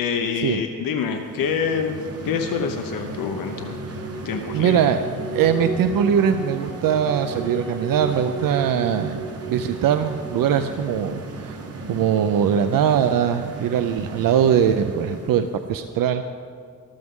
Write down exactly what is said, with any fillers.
Eh, sí. Y dime, ¿qué, ¿qué sueles hacer tú en tus tiempos libres? Mira, en mis tiempos libres me gusta salir a caminar, me gusta visitar lugares así como, como Granada, ir al, al lado de, por ejemplo, del Parque Central.